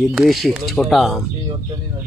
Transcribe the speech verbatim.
ये देशी छोटा आम।